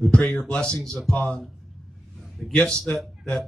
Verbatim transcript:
We pray your blessings upon the gifts that, that